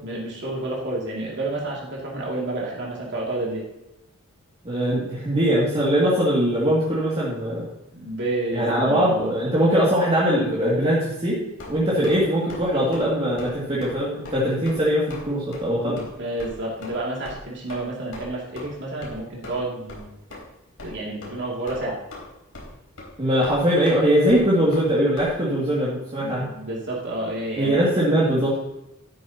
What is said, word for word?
م- مش شغل بالك خالص يعني، بالك مثلا عشان انت تروح من اول المجال لاخرها مثلا تقعد تقعد قد ايه؟ آه، دي مثلا لان اصلا الوقت كله مثلا يعني على بيزود بعض، اه. انت ممكن اصلا واحد عامل بلانت في السي وانت في الايه ممكن تروح على طول قبل ما ما تنفجر، فاهم؟ ف ثلاثين ثانيه مثلا تكون وصلت او اقل. بالظبط، ده بقى مثلا عشان تمشي مجال مثلا كامله في ايبكس مثلا انت ممكن تقعد يعني بدون افوره ساعه. ما حرفيا ايوه، هي زي كود اوف زون تقريبا، لعبت كود اوف زون لو سمعت عنها. بالظبط اه هي يعني. هي نفس الماب بالظبط.